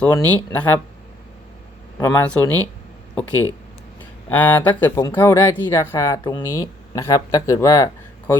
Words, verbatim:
โซนนี้นะครับประมาณโซนนี้โอเคอ่าถ้าเกิดผมเข้าได้ที่ราคาตรงนี้นะครับถ้าเกิดว่าเขา